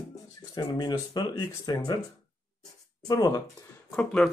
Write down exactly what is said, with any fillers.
x tangent minus bir, x tangent bir bo'ladi. Ko'plar